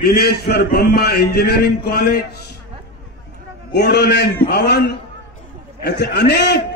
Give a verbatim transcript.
Bileshwar Brahma engineering college, Bodoland भवन, ऐसे अनेक